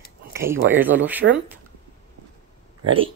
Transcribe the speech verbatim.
Okay, you want your little shrimp? Ready?